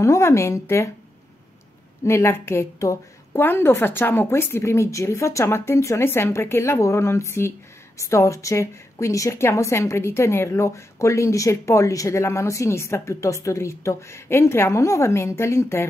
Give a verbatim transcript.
nuovamente nell'archetto. Quando facciamo questi primi giri facciamo attenzione sempre che il lavoro non si storce, quindi cerchiamo sempre di tenerlo con l'indice e il pollice della mano sinistra piuttosto dritto. Entriamo nuovamente all'interno